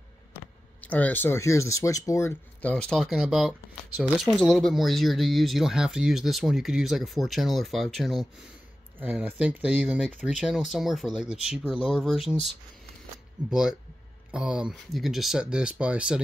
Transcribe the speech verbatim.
Alright, so here's the switchboard that I was talking about. So this one's a little bit more easier to use. You don't have to use this one. You could use like a four channel or five channel. And I think they even make three channels somewhere for like the cheaper, lower versions. But um, you can just set this by setting